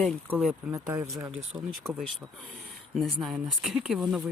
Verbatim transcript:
День, коли я пам'ятаю, взагалі сонечко вийшло. Не знаю, наскільки воно вийшло.